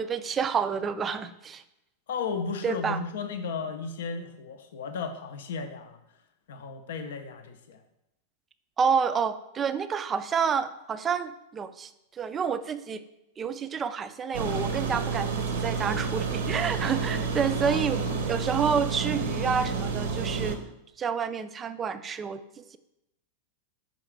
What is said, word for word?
被切好了的吧？哦，不是，我是对吧？说那个一些活活的螃蟹呀，然后贝类呀这些。哦哦，对，那个好像好像有其对，因为我自己，尤其这种海鲜类，我我更加不敢自己在家处理。对，所以有时候吃鱼啊什么的，就是在外面餐馆吃，我自己